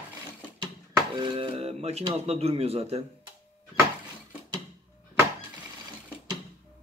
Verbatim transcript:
Ee, makine altında durmuyor zaten.